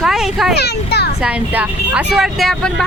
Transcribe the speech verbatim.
काय काय सांता असं वाटतंय आपण